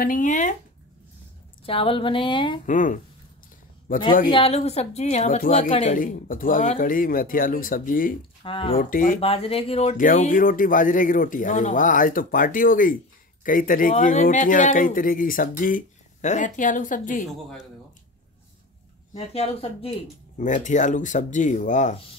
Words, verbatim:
बनी है, चावल बने हैं, हम्म बथुआ की आलू की सब्जी, बथुआ की कड़ी, बथुआ की कड़ी, मेथी आलू की सब्जी, हाँ, रोटी, बाजरे की रोटी, गेहूं की रोटी, बाजरे की रोटी। अरे वाह, आज तो पार्टी हो गई। कई तरह की रोटियां, कई तरह की सब्जी, मेथी आलू सब्जी, मेथी आलू सब्जी, मेथी आलू की सब्जी, वाह।